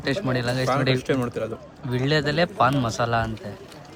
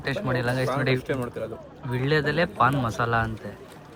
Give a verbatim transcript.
Taste ಮಾಡಿಲ್ಲ guys ನೋಡಿ. ವಿಳ್ಯದಲ್ಲೇ ಪಾನ್ ಮಸಾಲ ಅಂತೆ.